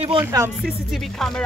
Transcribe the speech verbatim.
Even um, C C T V camera